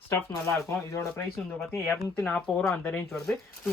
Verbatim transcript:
Stuff நல்லா இருக்கும். இதோட பிரைஸ் வந்து பார்த்தீங்கன்னா இரநூத்தி நாற்பது ரூபா அந்த ரேஞ்ச் வருது.